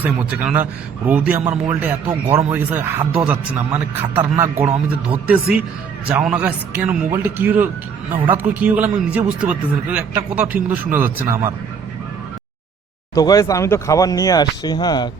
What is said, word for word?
Same হচ্ছে, কেননা রোদে আমার মোবাইলটা এত গরম হয়ে গেছে, হাত ধোয়া যাচ্ছে না, মানে খাতারনাক গরম। আমি যে ধরতেছি যাও না গাছ, কেন মোবাইলটা কি না হঠাৎ করে কি হয়ে গেল আমি নিজে বুঝতে পারতেছি না, একটা কথা ঠিক মতো শোনা যাচ্ছে না আমার। তো গাইস আমি তো খাবার নিয়ে আসছি, হ্যাঁ